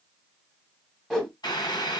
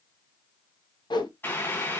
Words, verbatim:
(no speech)